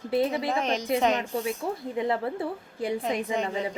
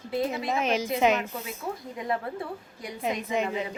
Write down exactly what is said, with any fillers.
ಬೇಗ ಬೇಗ ಪರ್ಚೇಸ್ ಮಾಡ್ಕೋಬೇಕು. ಇದೆಲ್ಲ ಬಂದು ಎಲ್ ಸೈಜ್ ಅವೈಲೇಬಲ್